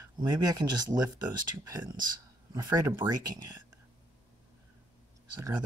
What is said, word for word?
Well, maybe I can just lift those two pins. I'm afraid of breaking it. So I'd rather